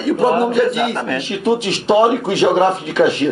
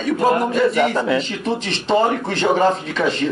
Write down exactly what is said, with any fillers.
E o próprio nome já diz, Instituto Histórico e Geográfico de Caxias.